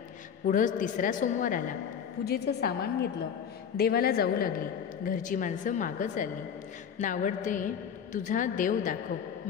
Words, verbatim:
पुढंच तिसरा सोमवार आला. पूजेचं सामान घेतलं, देवाला जाऊ लागली. घरची माणसं मागं चालली. नावडते तुझा देव दाखव